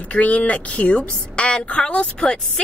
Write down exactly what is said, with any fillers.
green cubes, and Carlos put six